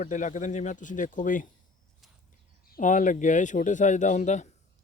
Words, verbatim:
ਵੱਡੇ ਲੱਗਦੇ ਨੇ। ਜਿਵੇਂ ਤੁਸੀਂ ਦੇਖੋ ਵੀ ਆਹ ਲੱਗਿਆ ਇਹ ਛੋਟੇ ਸਾਈਜ਼ ਦਾ ਹੁੰਦਾ